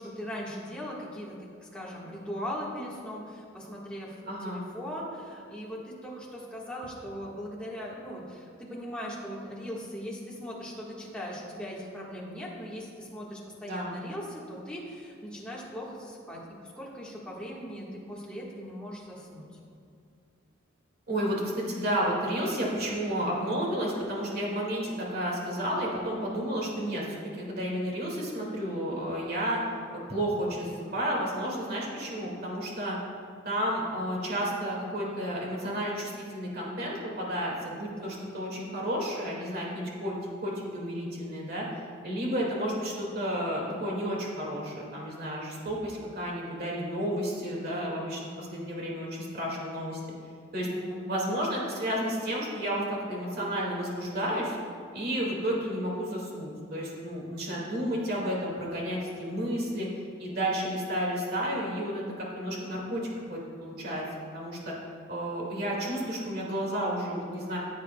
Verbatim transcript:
что ты раньше делала, какие-то, так скажем, ритуалы перед сном, посмотрев ага. телефон. И вот ты только что сказала, что благодаря, ну, ты понимаешь, что вот рилсы, если ты смотришь, что-то читаешь, у тебя этих проблем нет, но если ты смотришь постоянно да. рилсы, то ты начинаешь плохо засыпать. И сколько еще по времени ты после этого не можешь заснуть? Ой, вот, кстати, да, вот рилс я почему обнулилась, потому что я в моменте такая сказала, и потом подумала, что нет, все-таки, когда я именно рилсы смотрю, я плохо очень засыпаю. Возможно, знаешь почему? Потому что там э, часто какой-то эмоционально чувствительный контент попадается, будь то что-то очень хорошее, не знаю, какие-нибудь котики умилительные, да, либо это может быть что-то такое не очень хорошее, там, не знаю, жестокость какая-нибудь, да, или новости, да, обычно в последнее время очень страшные новости. То есть, возможно, это связано с тем, что я вот как-то эмоционально возбуждаюсь и в итоге не могу заснуть. То есть, ну, начинаю думать об этом, прогонять эти мысли, и дальше листаю, листаю, и вот это как немножко наркотик какой-то получается, потому что э, я чувствую, что у меня глаза уже, не знаю,